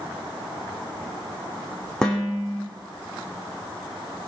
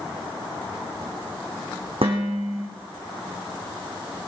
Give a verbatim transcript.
(no speech)